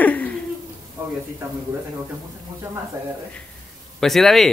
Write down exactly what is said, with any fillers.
Obvio, sí está muy gruesa, digo que mucha, mucha más agarré. Pues sí, David.